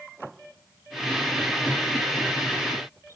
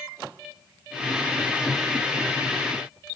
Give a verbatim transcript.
(no speech)